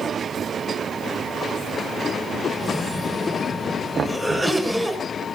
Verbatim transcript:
(no speech)